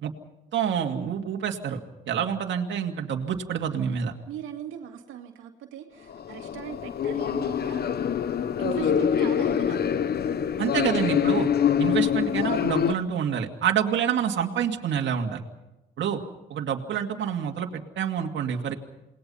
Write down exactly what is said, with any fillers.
మొత్తం ఊపు ఊపేస్తారు. ఎలాగుంటదంటే ఇంక డబ్బొచ్చి పడిపోద్ది మీ మీద. మీరనింది వాస్తవమే. కాకపోతే రెస్టారెంట్ పెట్టాలి అంటే ఇన్వెస్ట్‌మెంట్ కావాలి కదా! అంతే కదండీ! ఇప్పుడు ఇన్వెస్ట్‌మెంట్‌కైనా ఒక డబ్బులంటూ ఉండాలి. ఆ డబ్బులైనా మనం సంపాదించుకునేలా ఉండాలి. ఇప్పుడు ఒక డబ్బులంటూ మనం మొదలు పెట్టాము అనుకోండి ఫర్